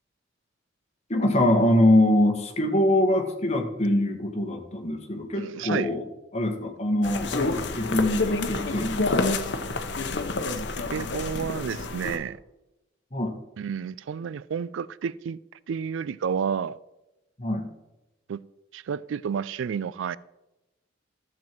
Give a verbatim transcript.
ゆかさん、あの、スケボーが好きだっていうことだったんですけど、結はい。構、あれですか、あの、スポーツ的にやってらっしゃるんですか？スケボーはですね、はうん、そんなに本格的っていうよりかは、い。はい。どっちかっていうと、まあ趣味の範囲。